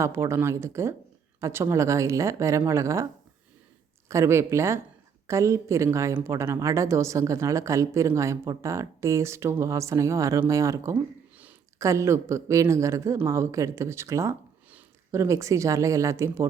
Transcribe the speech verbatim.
போடணும். இதுக்கு பச்சை மிளகாய் இல்லை, வெரை மிளகா, கருவேப்பிலை, கல் பெருங்காயம் போடணும். அடை தோசைங்கிறதுனால கல் பெருங்காயம் போட்டால் டேஸ்ட்டும் வாசனையும் அருமையாக இருக்கும். கல் உப்பு வேணுங்கிறது மாவுக்கு எடுத்து வச்சுக்கலாம். ஒரு மிக்ஸி ஜாரில் எல்லாத்தையும் போட்டு